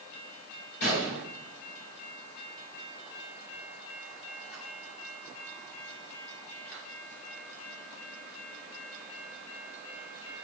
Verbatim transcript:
(no speech)